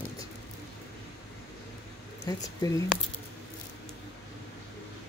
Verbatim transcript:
That's pretty.